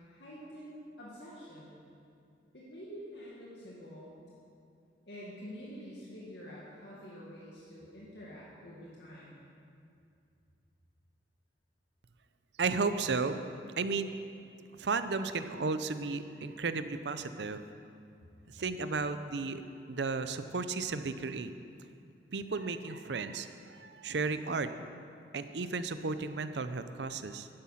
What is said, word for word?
heightened obsession. It may be family to bond and communities figure out healthier ways to interact over time. I hope so. I mean, fandoms can also be incredibly positive. Think about the the support system they create. People making friends, sharing art, and even supporting mental health causes.